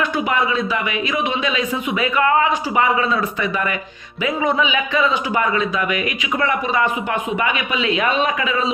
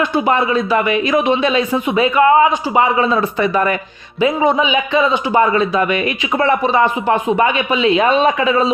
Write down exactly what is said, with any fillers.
ಬೇಕಾದಷ್ಟು ಬಾರ್ಗಳಿದ್ದಾವೆ, ಇರೋದು ಒಂದೇ ಲೈಸೆನ್ಸು, ಬೇಕಾದಷ್ಟು ಬಾರ್ಗಳನ್ನು ನಡೆಸ್ತಾ ಇದ್ದಾರೆ. ಬೆಂಗಳೂರಿನಲ್ಲಿ ಲೆಕ್ಕ ಇರೋದಷ್ಟು ಬಾರ್ಗಳಿದ್ದಾವೆ. ಈ ಚಿಕ್ಕಬಳ್ಳಾಪುರದ ಆಸುಪಾಸು, ಬಾಗೇಪಲ್ಲಿ ಎಲ್ಲ ಕಡೆಗಳಲ್ಲೂ